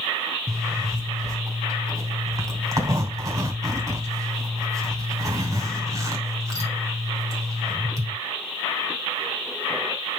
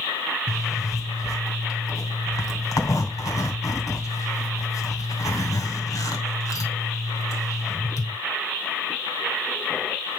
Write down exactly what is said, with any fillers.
(no speech)